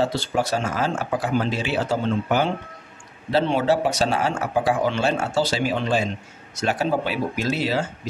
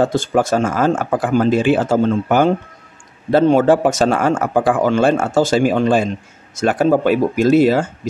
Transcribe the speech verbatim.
status pelaksanaan apakah mandiri atau menumpang, dan moda pelaksanaan apakah online atau semi online. Silakan Bapak Ibu pilih ya.